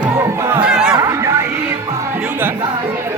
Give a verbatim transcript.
Juga.